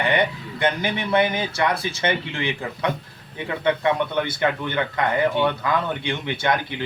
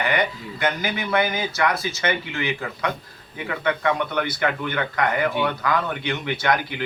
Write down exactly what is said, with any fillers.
है। गन्ने में मैंने चार से छह किलो एकड़ तक एकड़ तक का मतलब इसका डोज रखा है और धान और गेहूं में चार किलो